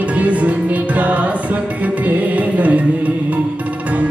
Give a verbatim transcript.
मिटा सकते नहीं।